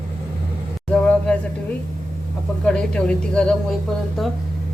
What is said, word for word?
जवळा फ्रायसाठी आपण कढई ठेवली, ती गरम होईपर्यंत